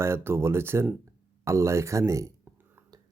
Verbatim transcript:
আয়াত বলেছেন আল্লাহ এখানে